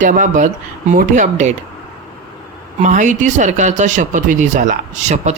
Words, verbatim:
त्याबाबत मोठी अपडेट. महायुती सरकारचा शपथविधी झाला. शपथ